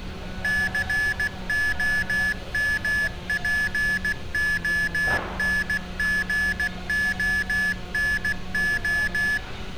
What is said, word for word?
(no speech)